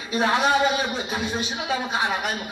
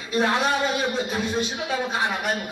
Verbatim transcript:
إذا على وجه التلفزيون ده ما كان على قائمة